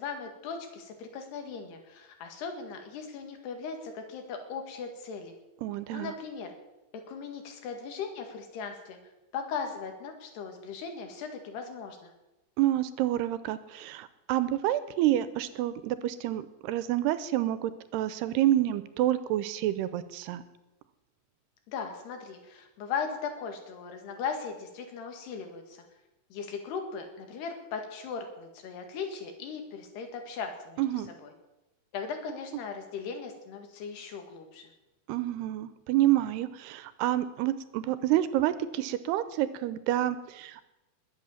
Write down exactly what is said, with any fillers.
вами точки соприкосновения, особенно если у них появляются какие-то общие цели. О, Ну, да. например, экуменическое движение в христианстве показывает нам, что сближение все-таки возможно. Ну, здорово как. А бывает ли, что, допустим, разногласия могут, э, со временем только усиливаться? Да, смотри, бывает и такое, что разногласия действительно усиливаются, если группы, например, подчеркивают свои отличия и перестают общаться между Мгм. собой. Тогда, конечно, разделение становится еще глубже. Мгм. Понимаю. А вот, с б знаешь, бывают такие ситуации, когда